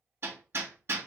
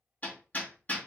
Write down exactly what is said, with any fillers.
(no speech)